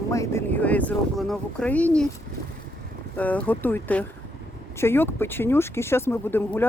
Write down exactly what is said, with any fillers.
Made in ю ей зроблено в Україні. Готуйте чайок, печенюшки. Зараз ми будемо гуляти.